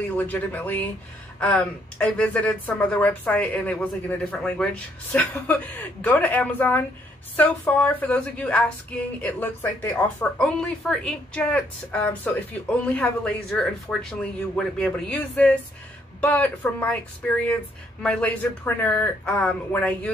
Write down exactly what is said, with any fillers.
legitimately. Um, I visited some other website and it was like in a different language. So go to Amazon. So far, for those of you asking, it looks like they offer only for inkjet. Um, so if you only have a laser, unfortunately, you wouldn't be able to use this. But from my experience, my laser printer, um, when I use